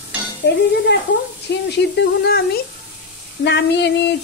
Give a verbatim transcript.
এদিকে দেখো শিম সিদ্ধগুলো আমি নামিয়ে নিয়েছি।